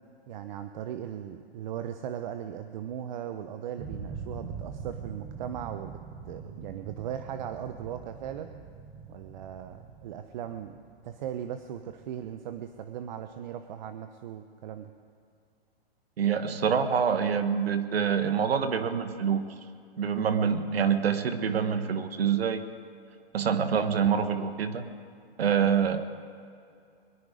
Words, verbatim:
يعني عن طريق اللي هو الرسالة بقى اللي بيقدموها والقضايا اللي بيناقشوها بتأثر في المجتمع وبت يعني بتغير حاجة على أرض الواقع فعلا، ولا الأفلام تسالي بس وترفيه الإنسان بيستخدمها علشان يرفه عن نفسه والكلام ده؟ هي الصراحة هي بت... الموضوع ده بيبان من الفلوس، بيبان من يعني التأثير بيبان من الفلوس ازاي. مثلا أفلام زي مارفل وكده آه